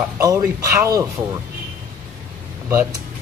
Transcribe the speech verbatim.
already powerful, but